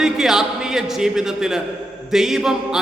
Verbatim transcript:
ആത്മീയ ജീവിതത്തിൽ ദൈവം